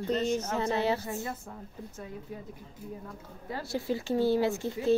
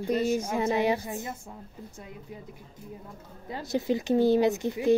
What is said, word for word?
طيجها انا يا اختي. شوفي الكميمات كيف